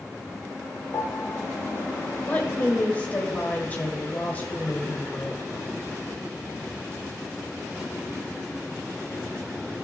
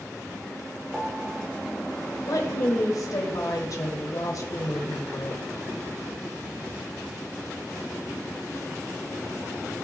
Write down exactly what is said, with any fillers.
Like Phineas, they buy each other last will and will.